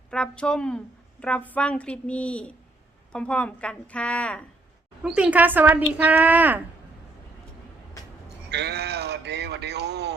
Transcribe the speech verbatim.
รับชมรับฟังคลิปนี้พร้อมๆกันค่ะลุงติงค่ะสวัสดีค่ะเออสวัสดีสวัสดีโอ้